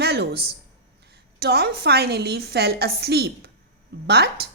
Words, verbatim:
marshmallows. Tom finally fell asleep, but